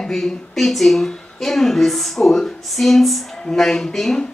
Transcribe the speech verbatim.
been teaching in this school since nineteen